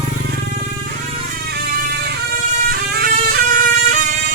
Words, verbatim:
(no speech)